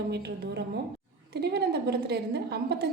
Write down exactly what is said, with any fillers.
kilometre தூரமும் திருவனந்தபுரத்திலிருந்து ஐம்பத்தஞ்சு